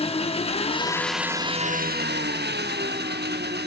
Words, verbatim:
(no speech)